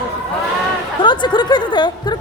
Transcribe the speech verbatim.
그렇지, 그렇게 해도 돼. 그렇게